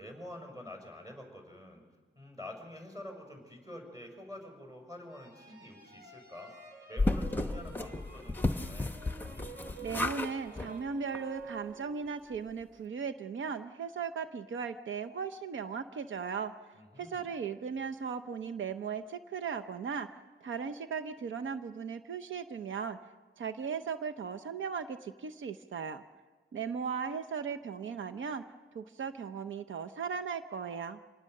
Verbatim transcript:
메모하는 건 아직 안 해 봤거든. 음, 나중에 해설하고 좀 비교할 때 효과적으로 활용하는 팁이 혹시 있을까? 메모를 정리하는 방법도 좀 궁금해. 메모는 장면별로 감정이나 질문을 분류해두면 해설과 비교할 때 훨씬 명확해져요. 해설을 음, 읽으면서 본인 메모에 체크를 하거나 다른 시각이 드러난 부분을 표시해두면 자기 해석을 더 선명하게 지킬 수 있어요. 메모와 해설을 병행하면 독서 경험이 더 살아날 거예요.